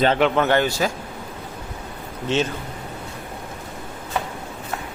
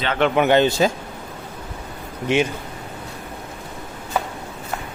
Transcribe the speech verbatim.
આગળ પણ ગાયું છે ગીર